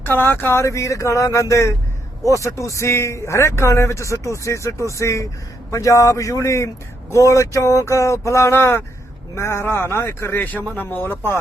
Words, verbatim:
ਕਲਾਕਾਰ ਵੀਰ ਗਾਣਾ ਗਾਉਂਦੇ ਉਹ ਸਟੂਸੀ, ਹਰੇਕ ਗਾਣੇ ਵਿੱਚ ਸਟੂਸੀ ਸਟੂਸੀ ਪੰਜਾਬ ਯੂਨੀ, ਗੋਲ ਚੌਂਕ, ਫਲਾਣਾ। ਮੈਂ ਹੈਰਾਨ ਆ ਇੱਕ ਰੇਸ਼ਮ ਅਨਮੋਲ ਭਾ